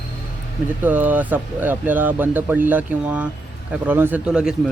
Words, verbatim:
म्हणजे तो सप आपल्याला बंद पडला किंवा काय प्रॉब्लेम असेल तो लगेच मिळतो.